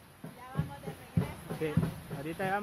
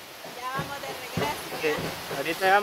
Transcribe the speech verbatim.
Oke, tadi saya